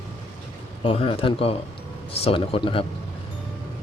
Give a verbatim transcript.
รอห้าท่านก็สวรรคตนะครับ